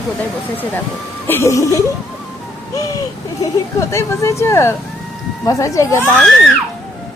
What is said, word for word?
কোথায় বসেছে দেখো, কোথায় বসেছ? বসার জায়গা পাওনি?